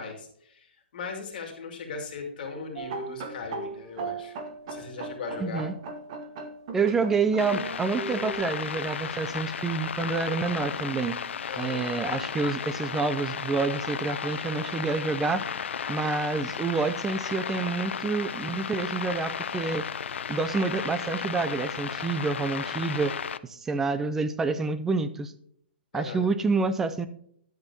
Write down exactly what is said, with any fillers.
faz. Mas, assim, acho que não chega a ser tão no nível do Skyrim, né, eu acho. Não sei se você já chegou a jogar. Uhum. Eu joguei há, há muito tempo atrás, eu jogava Assassin's Creed quando eu era menor também. É, acho que os, esses novos do Odyssey pra frente eu não cheguei a jogar, mas o Odyssey em si eu tenho muito, muito interesse em jogar porque gosto muito, bastante da Grécia Antiga, Roma Antiga, esses cenários eles parecem muito bonitos. Acho que o último Assassin's